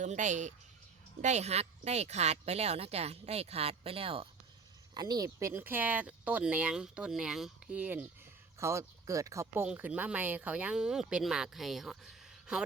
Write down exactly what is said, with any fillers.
เติมได้ได้หักได้ขาดไปแล้วนะจ๊ะได้ขาดไปแล้วอันนี้เป็นแค่ต้นแหนงต้นแหนงที่เขาเกิดเขาปงขึ้นมาใหม่เขายังเป็นหมากให้เขา